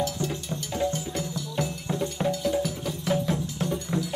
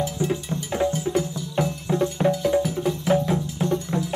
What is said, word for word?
(no speech)